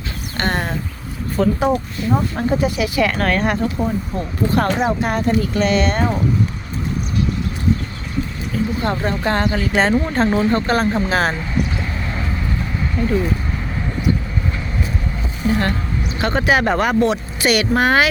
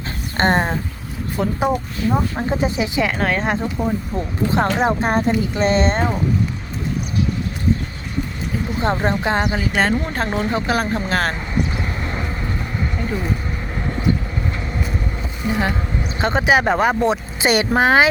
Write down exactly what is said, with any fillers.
อ่าฝนตกเนาะมันก็จะแฉะๆหน่อยนะคะทุกคนโหภูเขาเรากากันอีกแล้วเป็นภูเขาเรากากันอีกแล้วนู่นทางโน้นเขากำลังทำงานให้ดูนะคะเขาก็จะแบบว่าบดเศษไม้